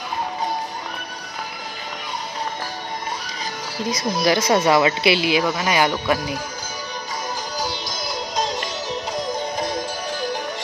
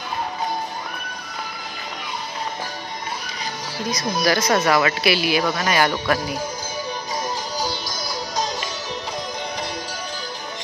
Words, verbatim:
किती सुंदर सजावट केली आहे बघा ना या लोकांनी.